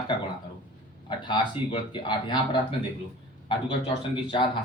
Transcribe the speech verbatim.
का गुणा करो, अट्ठासी गुणित के आठ, यहाँ पर आपने देख लो आठ का चौसठ की चार